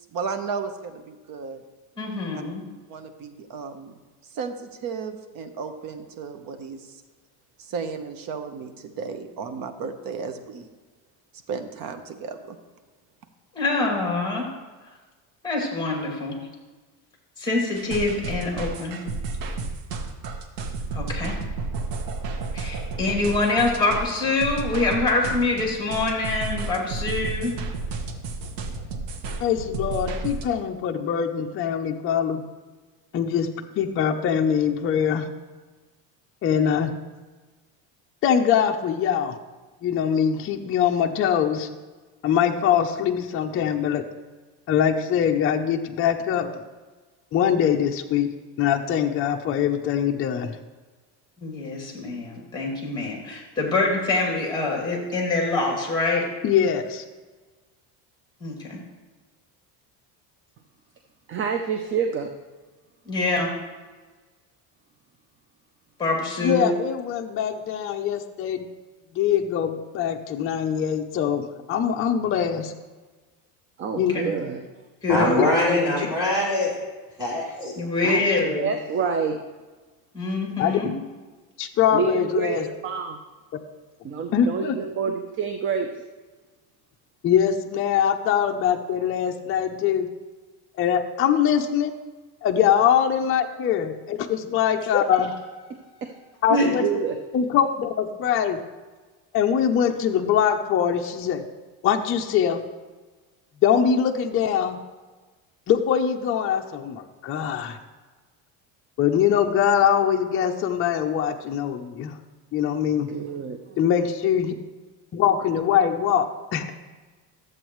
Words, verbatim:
well, I know it's going to be good. Mm-hmm. I want to be um, sensitive and open to what he's saying and showing me today on my birthday as we spend time together. Oh, that's wonderful. Sensitive and open. Okay. Anyone else? Barbara Sue, we haven't heard from you this morning. Barbara Sue. Praise the Lord. Keep praying for the Burton family, Father, and just keep our family in prayer. And uh, thank God for y'all. You know what I mean? Keep me on my toes. I might fall asleep sometime, but like, like I said, God get you back up one day this week. And I thank God for everything He done. Yes, ma'am. Thank you, ma'am. The Burton family uh, in, in their loss, right? Yes. Okay. How's your sugar? Yeah. Barbara Sue? Yeah, it went back down yesterday. Did go back to ninety-eight, so I'm I'm blessed. Oh, okay. Good. Good. I'm right. I'm right. You ready? That's right. Mm-hmm. I did strawberry grass. Don't don't eat more than ten grapes. Yes, ma'am. I thought about that last night too, and I, I'm listening. I got all in my ear. It's just like uh, I was in Cobell Friday. And we went to the block party. She said, watch yourself. Don't be looking down. Look where you're going. I said, oh, my God. But, you know, God always got somebody watching over you. You know what I mean? Good. To make sure you walking the right walk.